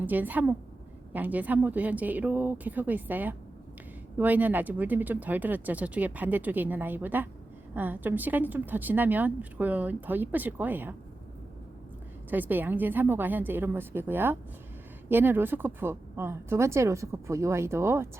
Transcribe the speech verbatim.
양지은 삼 호, 양지은 삼 호도 현재 이렇게 크고 있어요. 이 아이는 아직 물듬이 좀 덜 들었죠. 저쪽에 반대쪽에 있는 아이보다 어, 좀 시간이 좀 더 지나면 더 이뻐질 거예요. 저희 집에 양지은 삼 호가 현재 이런 모습이고요. 얘는 로스코프, 어, 두 번째 로스코프, 이 아이도